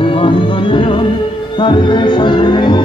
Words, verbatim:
만나면 날 되살리는